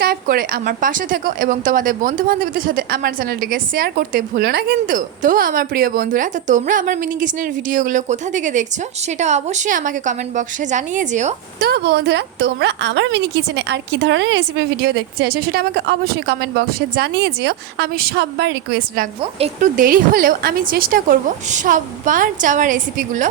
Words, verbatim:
Type করে আমার পাশে থেকো এবং তোমাদের বন্ধু বান্ধবীদের সাথে আমার চ্যানেলটিকে শেয়ার করতে ভুলো না কিন্তু। তো আমার প্রিয় বন্ধুরা, তো তোমরা আমার মিনি কিচেনের ভিডিওগুলো কোথা থেকে দেখছো সেটা অবশ্যই আমাকে কমেন্ট বক্সে জানিয়ে যেও। তো বন্ধুরা, তোমরা আমার মিনি কিচেনে আর কি ধরনের রেসিপি ভিডিও দেখতে চাইছো সেটা আমাকে অবশ্যই কমেন্ট বক্সে জানিয়ে যেও। আমি সববার রিকোয়েস্ট রাখবো, একটু দেরি হলেও আমি চেষ্টা করব সববার চাওয়া রেসিপিগুলো